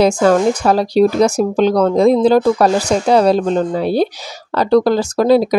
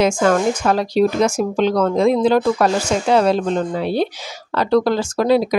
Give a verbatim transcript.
చేసామండి. చాలా క్యూట్ గా సింపుల్ గా ఉంది కదా. ఇందులో టూ కలర్స్ అయితే అవైలబుల్ ఉన్నాయి. ఆ టూ కలర్స్ కూడా నేను ఇక్కడ